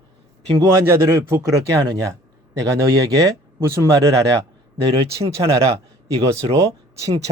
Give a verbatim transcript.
빈궁한 자들을 부끄럽게 하느냐? 내가 너희에게 무슨 말을 하랴? 너희를 칭찬하라. 이것으로 칭찬